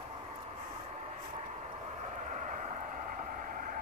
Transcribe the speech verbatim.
(no speech)